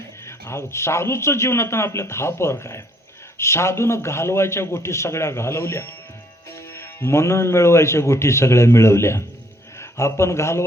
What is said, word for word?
साधूचं जीवनात आपल्यात हा फरक आहे. साधूनं घालवायच्या गोष्टी सगळ्या घालवल्या, म्हणून मिळवायच्या गोष्टी सगळ्या मिळवल्या. आपण घालवा